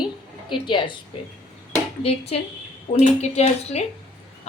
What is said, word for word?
কেটে আসবে। দেখছেন পনির কেটে আসলে